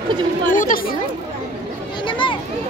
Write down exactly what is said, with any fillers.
그지 못 됐어.